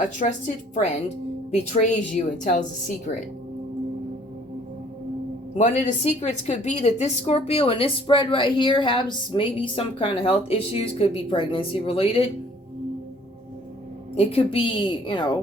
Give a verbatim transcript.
a trusted friend betrays you and tells a secret. One of the secrets could be that this Scorpio and this spread right here has maybe some kind of health issues. Could be pregnancy related. It could be, you know,